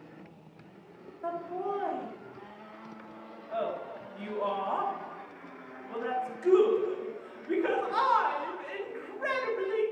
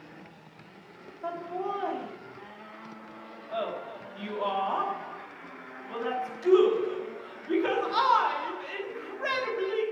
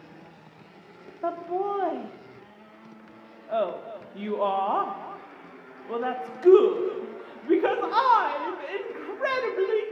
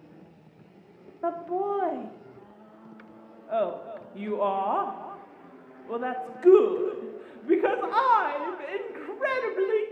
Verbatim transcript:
But boy. Oh, you are? Well, that's good, because I'm incredibly